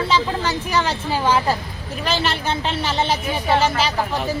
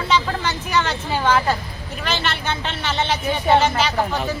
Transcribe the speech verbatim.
ఉన్నప్పుడు మంచిగా వచ్చినాయి వాటర్. ఇరవై నాలుగు గంటలు నల్లలు వచ్చిన పొలం దాకా పొద్దున్న